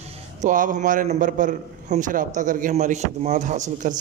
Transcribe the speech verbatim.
तो आप हमारे नंबर पर हमसे रब्ता करके हमारी खिदमत हासिल कर